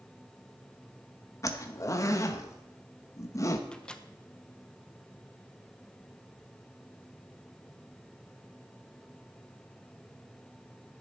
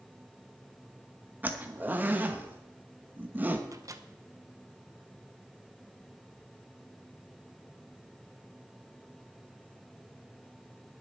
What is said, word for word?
(no speech)